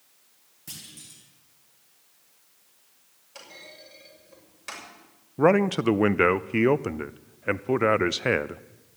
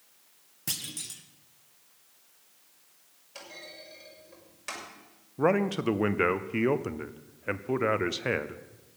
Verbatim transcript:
Running to the window, he opened it and put out his head.